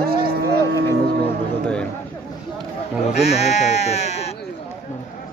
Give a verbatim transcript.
Hemos movido de movido no es